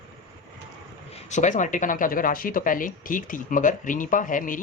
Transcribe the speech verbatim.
so guys हमारे trick का नाम क्या हो जाएगा, राशि तो पहले ठीक थी मगर रिनिपा है मेरी